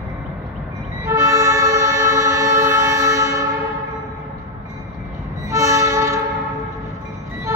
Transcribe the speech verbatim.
(no speech)